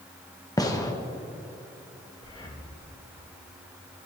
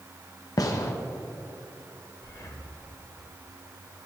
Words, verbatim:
(no speech)